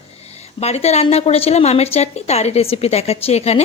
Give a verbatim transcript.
বাড়িতে রান্না করেছিলাম আমের চাটনি, তারই রেসিপি দেখাচ্ছি এখানে।